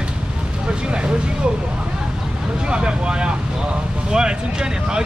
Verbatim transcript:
我进来，我进过我，我今晚别播呀，播，春节的好。